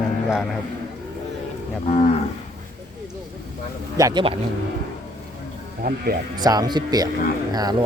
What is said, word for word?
วางนะครับครับอยากจะบัตรหนึ่งสามแปดสามสิบแปดห้าร้อย